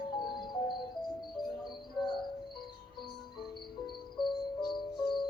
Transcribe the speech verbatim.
(no speech)